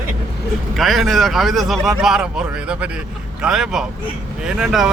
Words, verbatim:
கயன் ஏதோ கவிதை சொல்றான்னு வார போறோம். இதை பற்றி கதைப்போம். என்னண்டா